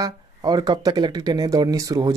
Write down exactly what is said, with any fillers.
और कब तक इलेक्ट्रिक ट्रेनें दौड़नी शुरू हो